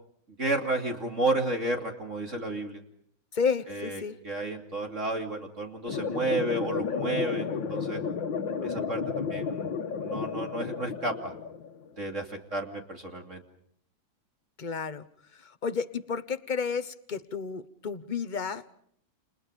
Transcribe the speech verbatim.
guerras y rumores de guerra, como dice la Biblia, Sí, sí, eh, sí. que hay en todos lados y bueno, todo el mundo se mueve o los mueven, entonces esa parte también no, no, no, es, no escapa de, de afectarme personalmente. Claro. Oye, ¿y por qué crees que tu tu vida